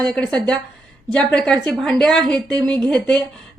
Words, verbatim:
माझ्याकडे सध्या ज्या प्रकारचे भांडे आहेत ते मी घेते.